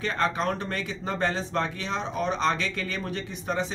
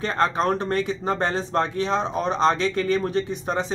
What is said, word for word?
के अकाउंट में कितना बैलेंस बाकी है और आगे के लिए मुझे किस तरह से